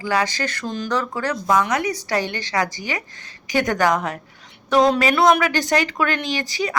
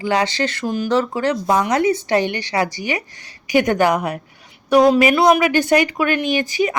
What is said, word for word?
গ্লাসে সুন্দর করে বাঙালি স্টাইলে সাজিয়ে খেতে দেওয়া হয়। তো মেনু আমরা ডিসাইড করে নিয়েছি।